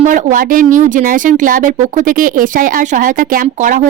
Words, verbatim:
নম্বর ওয়ার্ডের new generation ক্লাবের পক্ষ থেকে এসআইআর সহায়তা ক্যাম্প করা হয়েছে।